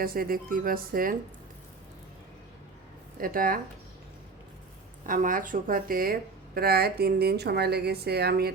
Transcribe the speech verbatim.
আছে দেখতেই পাচ্ছেন। এটা আমার শুকাতে প্রায় তিন দিন সময় লেগেছে। আমি